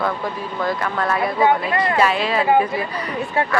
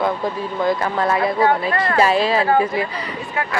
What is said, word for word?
आपको दिनभर काममा लागेको भनेर खिचाएँ अनि त्यसले